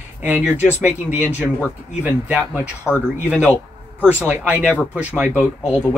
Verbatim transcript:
and you're just making the engine work even that much harder, even though personally I never push my boat all the way.